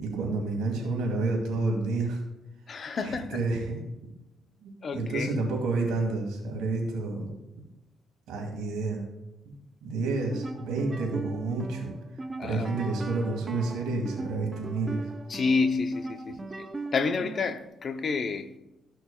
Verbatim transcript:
y cuando me engancho una la veo todo el día. Este, entonces Ok. tampoco vi tantos, habré visto, ah, ni idea, diez veinte como mucho. Pero hay Ah, gente que solo consume series y se habrá visto miles. sí, sí, sí, sí, sí, sí, sí. También ahorita creo que